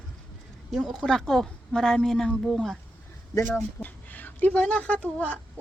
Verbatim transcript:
Yung okra ko, marami ng bunga. Dalawang po. Di ba nakatuwa?